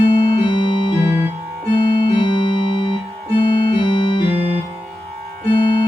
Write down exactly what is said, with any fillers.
(no speech)